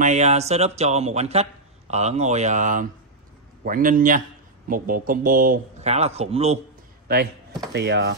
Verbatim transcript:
Nay uh, setup cho một anh khách ở ngồi uh, Quảng Ninh nha, một bộ combo khá là khủng luôn. Đây thì uh,